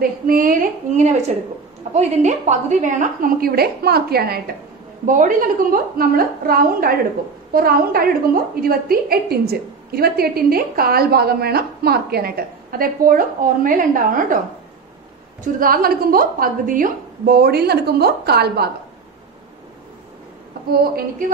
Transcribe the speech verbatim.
നേരെ ഇങ്ങനെ വെച്ചെടുക്കും. അപ്പോൾ ഇതിന്റെ പകുതി വേണം നമുക്കിവിടെ മാർക്ക് ചെയ്യാനായിട്ട്. ബോർഡിൽ എടുക്കുമ്പോൾ നമ്മൾ റൗണ്ട് ആയി എടുക്കും. അപ്പോൾ റൗണ്ട് ആയി എടുക്കുമ്പോൾ ഇരുപത്തി എട്ട് ഇഞ്ച് ഇരുപത്തിയെട്ടിന്റെ കാൽ ഭാഗം വേണം മാർക്ക് ചെയ്യാനായിട്ട്. അതെപ്പോഴും ഓർമ്മയിൽ ഉണ്ടാവണം കേട്ടോ. ചുരിദാർ നടക്കുമ്പോൾ പകുതിയും ബോഡിയിൽ നടക്കുമ്പോൾ കാൽ ഭാഗം. അപ്പോ എനിക്ക്